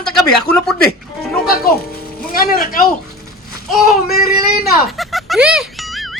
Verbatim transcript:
Tagabi, ako na po di. Sinuka ko. Mga nira ka. Oh, Mary Lena. Eh?